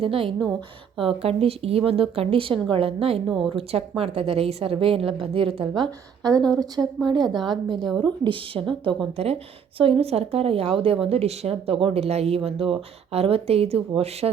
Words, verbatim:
ಇದನ್ನು ಇನ್ನೂ ಕಂಡೀಶ್ ಈ ಒಂದು ಕಂಡೀಷನ್ಗಳನ್ನು ಇನ್ನೂ ಅವರು ಚೆಕ್ ಮಾಡ್ತಾ ಇದ್ದಾರೆ. ಈ ಸರ್ವೆ ಎಲ್ಲ ಬಂದಿರುತ್ತಲ್ವ ಅದನ್ನು ಅವರು ಚೆಕ್ ಮಾಡಿ ಅದಾದಮೇಲೆ ಅವರು ಡಿಸಿಷನ್ನ ತೊಗೊತಾರೆ. ಸೊ ಇನ್ನು ಸರ್ಕಾರ ಯಾವುದೇ ಒಂದು ಡಿಸಿಷನ್ ತೊಗೊಂಡಿಲ್ಲ ಈ ಒಂದು ಅರವತ್ತೈದು ವರ್ಷ